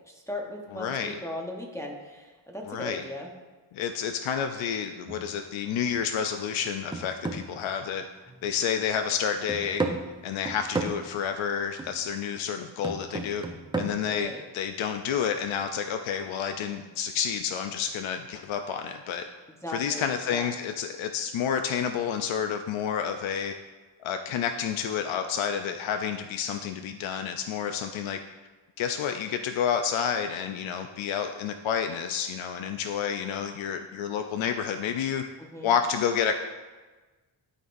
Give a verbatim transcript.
Start with ones you Right. draw on the weekend. That's a good Right. idea. It's it's kind of the what is it? The New Year's resolution effect that people have that they say they have a start date and they have to do it forever. That's their new sort of goal that they do. And then they Right. they don't do it and now it's like, "Okay, well, I didn't succeed, so I'm just gonna give up on it." But for these kind Exactly, of things, yeah. it's it's more attainable and sort of more of a, uh, connecting to it outside of it having to be something to be done. It's more of something like, guess what? You get to go outside and, you know, be out in the quietness, you know, and enjoy, you know, your your local neighborhood. Maybe you Mhm. walk to go get a